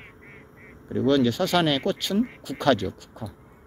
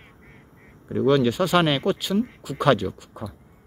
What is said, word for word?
그리고 이제 서산의 꽃은 국화죠, 국화.